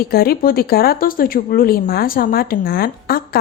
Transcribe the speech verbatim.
tiga ribu tiga ratus tujuh puluh lima sama dengan akar